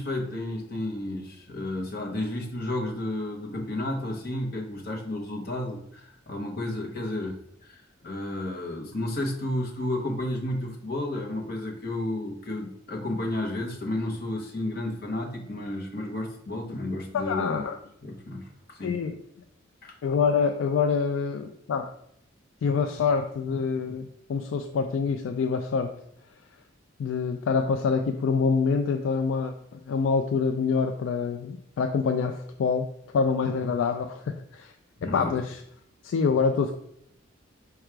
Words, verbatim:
feito? Tens, tens, eh, sei lá, tens visto os jogos de- do campeonato ou assim? O que é que gostaste do resultado? Alguma coisa? Quer dizer, eh, não sei se tu, se tu acompanhas muito o futebol, é uma coisa que eu, que eu acompanho às vezes. Também não sou assim grande fanático, mas, mas gosto de futebol, também gosto de Ah, jogos mais. Sim. sim. Agora, agora, pá, tive a sorte de, como sou sportinguista, tive a sorte de estar a passar aqui por um bom momento, então é uma, é uma altura melhor para, para acompanhar futebol de forma mais agradável. Epá, Exato. mas sim, eu agora estou